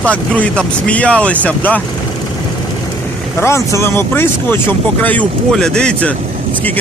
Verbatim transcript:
Так, другі там сміялися б, да? Ранцевим оприскувачем по краю поля, дивіться, скільки